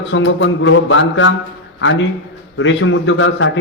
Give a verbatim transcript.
संगोपन गृह बांधकाम आणि रेशीम उद्योगासाठी